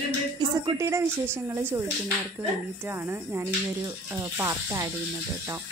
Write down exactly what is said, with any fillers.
ഇസക്കുട്ടിയുടെ വിശേഷങ്ങൾ ചോദിക്കുന്നവർക്ക് വേണ്ടിയിട്ടാണ് ഞാൻ ഈ ഒരു പാർട്ട് ആഡ് ചെയ്യുന്നത് കേട്ടോ.